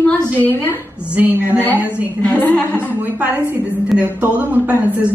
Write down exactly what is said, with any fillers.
Uma gêmea. Gêmea, né, né? minha gente? Nós somos muito parecidas, entendeu? Todo mundo pergunta se